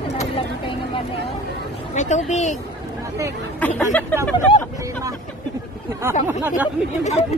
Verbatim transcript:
Nalagay tayo naman eh. May tubig. Matik. Wala problema. Sama na namin.